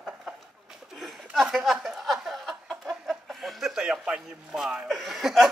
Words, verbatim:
Вот это я понимаю.